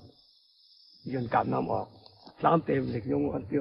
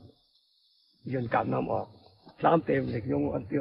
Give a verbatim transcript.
ยืนกลับน้ำออกสามเต็มเหล็กยงอันเดียว